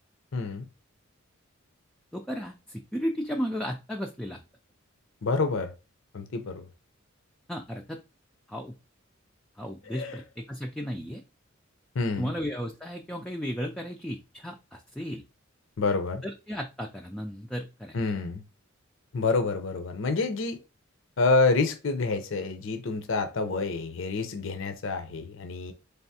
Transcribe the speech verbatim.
हं. तो करा. सिक्युरिटीच्या मागे आत्ता कसले लागतात? बरोबर. अगदी बरोबर. हां, अर्थात हा उप हा उपदेश प्रत्येकासाठी नाहीये. हं. तुम्हाला व्यवसाय किंवा काही वेगळं करायची इच्छा असेल, बरोबर. तर ते आत्ता करा, नंतर करायला नको. हं. बरोबर, बरोबर. म्हणजे जी अ, रिस्क घ्यायचं आहे, जी तुमचं आता वय आहे, हे रिस्क घेण्याचं आहे आणि